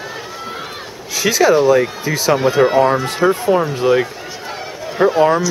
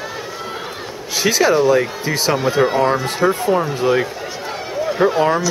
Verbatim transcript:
She's gotta like do something with her arms. Her form's like, her arm